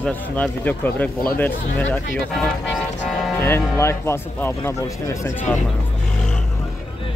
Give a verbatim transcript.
Və şunlar video kövrək ola versin və ya ki yoxdur. Yəni like basıb abunə oluşunu versən çıxarmayın.